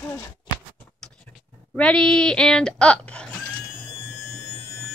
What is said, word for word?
Ready and up.